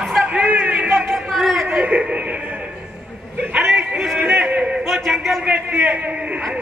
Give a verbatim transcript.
अरे इसने वो जंगल में थी।